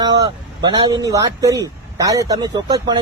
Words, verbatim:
બનાવીની વાત કરી ત્યારે તમે ચોક્કસપણે